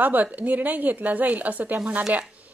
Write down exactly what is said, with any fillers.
बाबत निर्णय घेतला जाईल असं त्या म्हणाल्या.